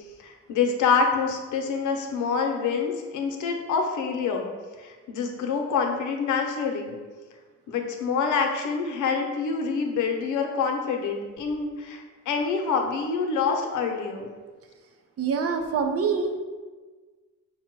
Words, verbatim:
They start noticing a small wins instead of failure. This grow confident naturally. But small action help you rebuild your confidence in any hobby you lost earlier. Yeah, for me,